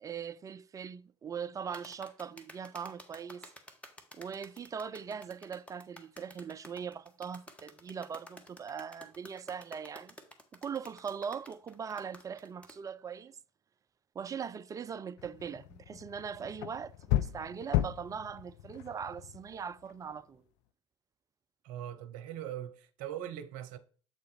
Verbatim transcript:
آآ فلفل، وطبعًا الشطة بتدّيها طعم كويس، وفي توابل جاهزة كده بتاعة الفراخ المشوية باحطها في التتبيلة برضه، بتبقى الدنيا سهلة يعني، وكلّه في الخلاط واكُبّها على الفراخ المغسولة كويس، واشيلها في الفريزر متّبلة، بحيث إن أنا في أي وقت مستعجلة باطلّعها من الفريزر على الصينية على الفرن على طول. آه، طب ده حلو أوي. طب أقول لِك مثلًا